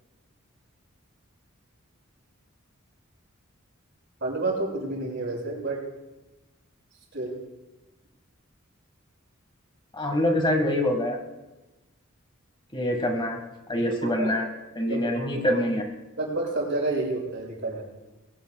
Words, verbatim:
हलवा तो कुछ भी नहीं है वैसे, बट स्टिल। हाँ, हम लोग के साइड वही होगा कि ये करना है, आई ए एस बनना है, इंजीनियरिंग ही करनी है। लगभग सब जगह यही होता है, देखा जाए।